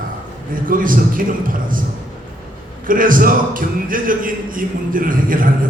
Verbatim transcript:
거기서 기름 팔아서. 그래서 경제적인 이 문제를 해결하려고